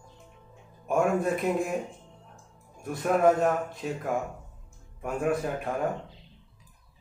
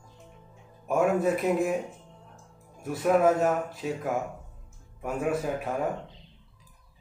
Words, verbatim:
और हम देखेंगे दूसरा राजा छः का पंद्रह से अठारह,